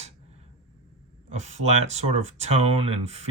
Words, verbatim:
a flat sort of tone and feel.